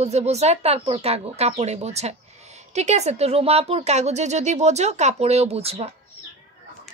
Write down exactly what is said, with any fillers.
কাগজে বোঝায় তারপর কাপড়ে বোঝায়। ঠিক আছে, তো রুমা আপুর কাগজে যদি বোঝো কাপড়েও বুঝবা।